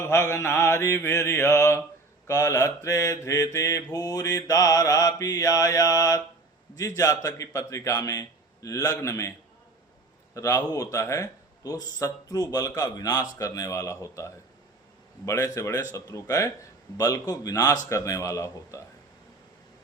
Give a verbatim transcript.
भगनारिवीर्य कलत्रे धृते भूरि दारापि आयात। जिस जातक की पत्रिका में लग्न में राहु होता है तो शत्रु बल का विनाश करने वाला होता है, बड़े से बड़े शत्रु का बल को विनाश करने वाला होता है।